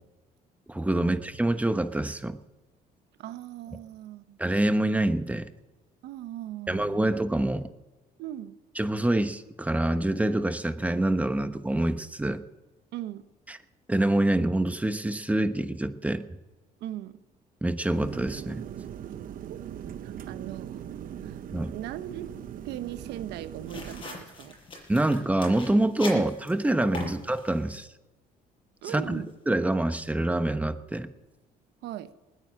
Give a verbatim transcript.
国道めっちゃ気持ちよかったですよ。ああ、誰もいないんで、うんうん山越えとかも、めっうん。うん。ちゃ細いから渋滞とかしたら大変なんだろうなとか思いつつ、うん。誰もいないんで、ほんとスイスイスイって行けちゃって、うん。めっちゃ良かったですね。あの、うん。なんで急に仙台を思い立ったんですか？なんか、もともと食べたいラーメンずっとあったんです。3ヶうん。月くらい我慢してるラーメンがあって、はい。